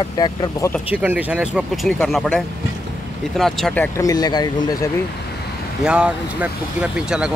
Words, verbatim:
Tractor बहुत अच्छी condition है, इसमें कुछ नहीं करना पड़े। इतना अच्छा ट्रैक्टर मिलने का नहीं ढूंढे से भी। यहाँ इसमें फुग्गी में पिंचा लगवा